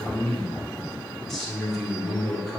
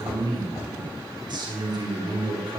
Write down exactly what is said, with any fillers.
Come, serve you, Lord.